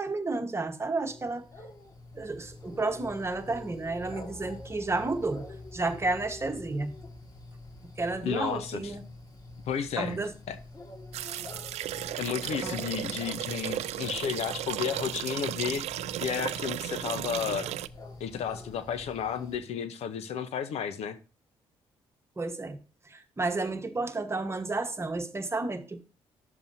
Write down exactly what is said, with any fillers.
terminando já, sabe? Acho que ela, o próximo ano ela termina. Ela me dizendo que já mudou, já quer anestesia. Porque ela deu Nossa, uma pois é. Mudança... é. É muito isso de, de, de, de chegar, tipo, ver a rotina, ver, e é aquilo que você tava, entre aspas, apaixonado, definido de fazer, você não faz mais, né? Pois é. Mas é muito importante a humanização, esse pensamento que